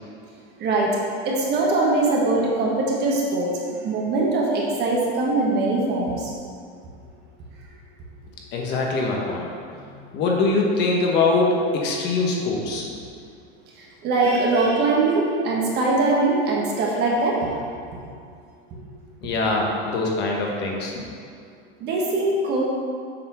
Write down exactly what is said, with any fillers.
Right. It's not always about competitive sports. Moment of exercise come in many forms. Exactly my point. What do you think about extreme sports? Like rock climbing and skydiving and stuff like that. Yeah, those kind of things. They seem cool